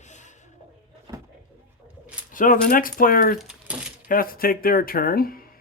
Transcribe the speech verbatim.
So the next player has to take their turn.